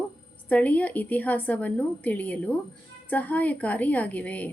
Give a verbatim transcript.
ಸ್ಥಳೀಯ ಇತಿಹಾಸವನ್ನು ತಿಳಿಯಲು ಸಹಾಯಕಾರಿಯಾಗಿವೆ.